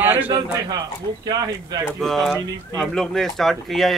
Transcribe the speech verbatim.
हाँ वो क्या है एग्जैक्टली मीनिंग हम लोग ने स्टार्ट किया है